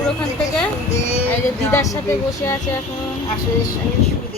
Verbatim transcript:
ওখান থেকে দিদার সাথে বসে আছে এখন।